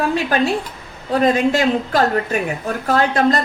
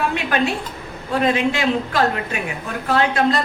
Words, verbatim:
கம்மி பண்ணி ஒரு ரெண்டே முக்கால் விட்டுருங்க. ஒரு கால் டம்ளர்